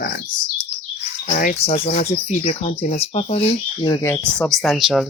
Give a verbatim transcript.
bags. Alright, so as long as you feed your containers properly, you'll get substantial